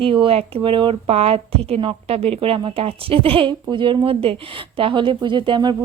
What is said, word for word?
দিয়ে ও একেবারে ওর পা থেকে নখটা বের করে আমাকে আছড়ে দেয় পুজোর মধ্যে, তাহলে পুজোতে আমার